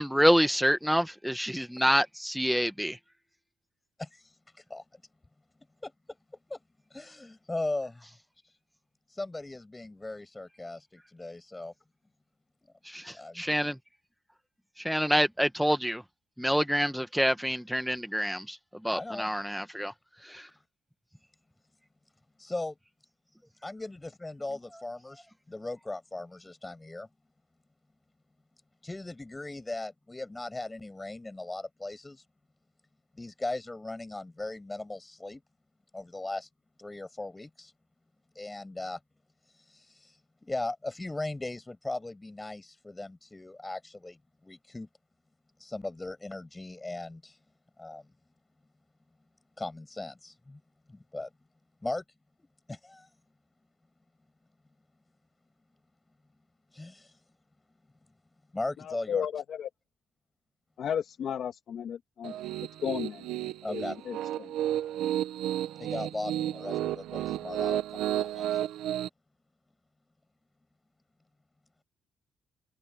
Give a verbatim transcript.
I'm really certain of is she's not C A B. God. Oh, somebody is being very sarcastic today, so. I'm... Shannon, Shannon, I, I told you, milligrams of caffeine turned into grams about an hour and a half ago. So I'm going to defend all the farmers, the row crop farmers this time of year, to the degree that we have not had any rain in a lot of places. These guys are running on very minimal sleep over the last three or four weeks. And, uh, yeah, a few rain days would probably be nice for them to actually recoup some of their energy and um, common sense. But, Mark? Mark, it's no, all yours. I had, a, I had a smart ass comment. Um, it's gone now. Okay. He got lost in the rest of the smart ass.